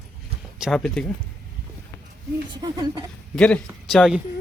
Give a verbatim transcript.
चहा पिते का? घे रे चहा घे.